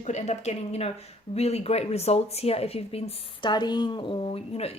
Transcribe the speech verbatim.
could end up getting, you know, really great results here if you've been studying, or, you know,